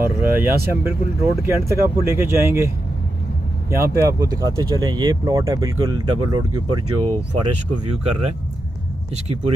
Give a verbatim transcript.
और यहाँ से हम बिल्कुल रोड के एंड तक आपको लेके जाएंगे। यहाँ पे आपको दिखाते चलें, ये प्लॉट है बिल्कुल डबल रोड के ऊपर जो फॉरेस्ट को व्यू कर रहा है। इसकी पूरी